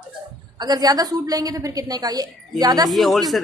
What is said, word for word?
अगर ज्यादा सूट लेंगे तो फिर कितने का? ये ज्यादा ये होलसेल